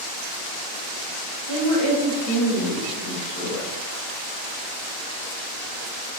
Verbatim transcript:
They were entertaining, to be sure.